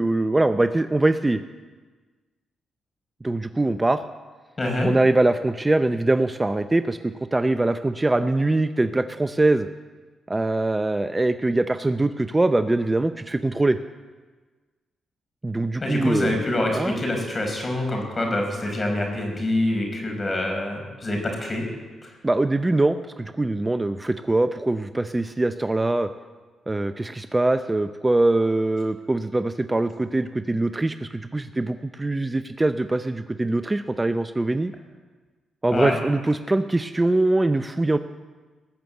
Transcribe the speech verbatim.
Heu, voilà, on va essayer on va essayer. Donc du coup, on part, Mmh on mh. arrive à la frontière, bien évidemment, on se fait arrêter parce que quand tu arrives à la frontière à minuit, que tu as une plaque française, heu et qu'il y a personne d'autre que toi, bah, bien évidemment que tu te fais contrôler. Donc du Et du coup, coup, vous avez pu heu, leur voilà. expliquer la situation comme quoi, bah, vous aviez un Airbnb et que, bah, vous avez pas de clé? Bah, au début, non, parce que du coup, ils nous demandent: «Vous faites quoi? Pourquoi vous passez ici à cette heure-là? Heu, qu'est-ce qui se passe? Heu, pourquoi, heu, pourquoi vous êtes pas passés par l'autre côté, du côté de l'Autriche?» parce que du coup, c'était beaucoup plus efficace de passer du côté de l'Autriche quand tu arrives en Slovénie. Enfin bref, on nous Ouais. pose plein de questions, ils nous fouillent un